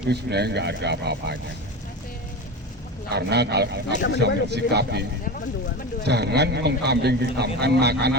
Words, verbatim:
itu sebenarnya nggak ada apa-apanya. Karena kalau bisa mensikapi, jangan mengkambing hitamkan makanan